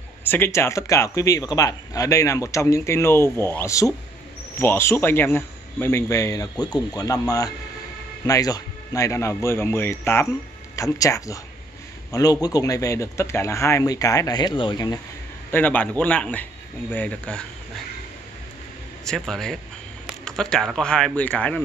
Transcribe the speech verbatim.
Xin kính chào tất cả quý vị và các bạn. Ở đây là một trong những cái lô vỏ súp, vỏ súp anh em nhé. Bên mình về là cuối cùng của năm uh, nay rồi. Nay đã là vơi vào mười tám tháng Chạp rồi. Còn lô cuối cùng này về được tất cả là hai mươi cái đã hết rồi anh em nhé. Đây là bản gỗ lạng này, mình về được uh, đây. Xếp vào đấy hết. Tất cả nó có hai mươi cái nữa.